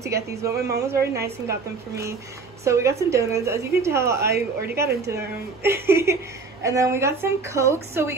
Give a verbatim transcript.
to get these, but my mom was already nice and got them for me. So we got some donuts. As you can tell, I already got into them. And then we got some Coke. So we